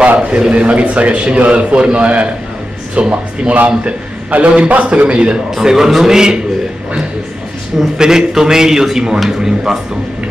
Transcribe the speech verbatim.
parte, vedere una pizza che è scendita dal forno è insomma stimolante. Allora l'impasto che mi dite? Secondo me un peletto meglio Simone sull'impasto.